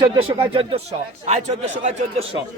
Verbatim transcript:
চোদ্দশো কায় চোদ্দশো, আয় চোদ্দশো কায় চোদ্দশো।